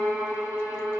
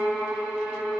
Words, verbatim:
(no speech)